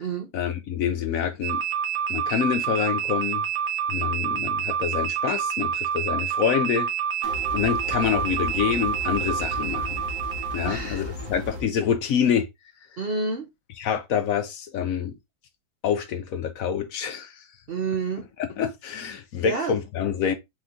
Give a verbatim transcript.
Mhm. Ähm, indem sie merken, man kann in den Verein kommen, man man hat da seinen Spaß, man trifft da seine Freunde und dann kann man auch wieder gehen und andere Sachen machen. Ja, also das ist einfach diese Routine. Mhm. Ich habe da was, ähm, aufstehen von der Couch, Mhm. weg Ja. vom Fernsehen.